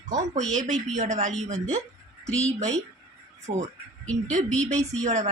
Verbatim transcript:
இருக்கும். இப்போ a by b யோட வேல்யூ வந்து three by four into b by c யோட